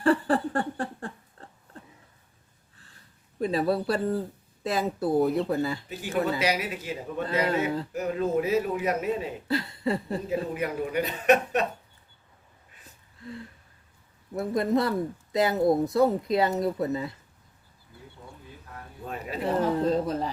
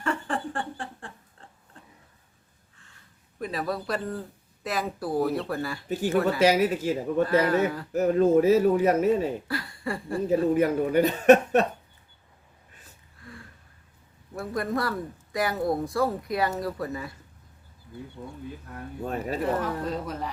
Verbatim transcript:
เพิ่นน่ะเบิ่งเพิ่นแต่งตัวอยู่เพิ่นน่ะตะกี้เพิ่นบ่แต่งนี่ตะกี้น่ะเพิ่นบ่แต่งนี่เออรู้นี่รู้เรื่องนี่นี่มึงจะรู้เรื่องโดนเลยนะเบิ่งเพิ่นห้อมแต่งองค์ทรงเคียงอยู่เพิ่นน่ะมีผมมีทางว่าก็จะมาเพิ่นเพิ่นล่ะ